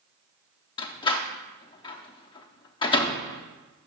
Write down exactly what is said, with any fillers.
(no speech)